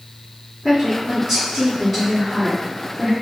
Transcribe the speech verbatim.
Frederick looked deep into her heart, for